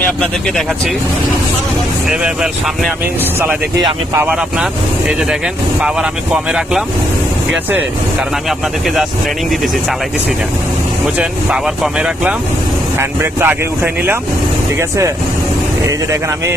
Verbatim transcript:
আপনাদেরকে দেখাচ্ছি এবার সামনে আমি চালাই দেখি আমি পাওয়ার আপনার এই যে দেখেন পাওয়ার আমি কমে রাখলাম, ঠিক আছে, কারণ আমি আপনাদেরকে জাস্ট ট্রেনিং দিতেছি, চালাইতেছি না, বুঝছেন। পাওয়ার কমে রাখলাম, হ্যান্ড ব্রেক তো আগে উঠাই নিলাম, ঠিক আছে। এই যে দেখেন আমি